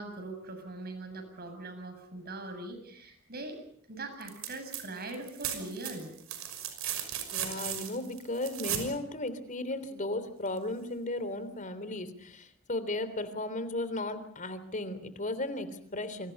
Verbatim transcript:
group performing on the problem of dowry, they the actors cried for real. Yeah, you know, because many of them experienced those problems in their own families. So their performance was not acting, it was an expression.